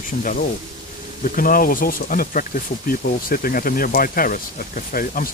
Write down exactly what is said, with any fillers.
at all. The canal was also unattractive for people sitting at a nearby terrace at Café Amsterdam.